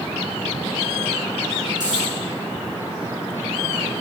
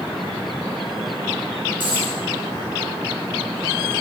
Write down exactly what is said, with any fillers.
(no speech)